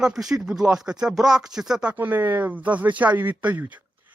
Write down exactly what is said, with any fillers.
Напишіть, будь ласка, це брак, чи це так вони зазвичай відтають.